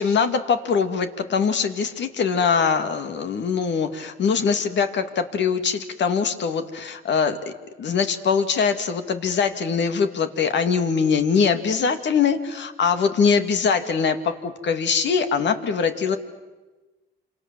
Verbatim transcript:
Надо попробовать, потому что действительно, ну, нужно себя как-то приучить к тому, что вот, э, значит, получается, вот обязательные выплаты, они у меня не обязательны, а вот необязательная покупка вещей, она превратилась